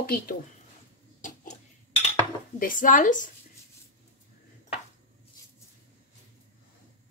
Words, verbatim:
poquito de sal.